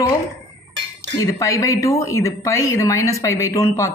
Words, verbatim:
இது pi by two, இது pi, இது minus pi by two.